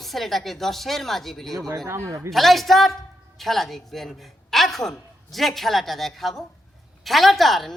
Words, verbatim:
ছেলেটাকে দশের মাঝে বিলিয়ে দিবেন। খেলা স্টার্ট, খেলা দেখবেন। এখন যে খেলাটা দেখাবো খেলাটার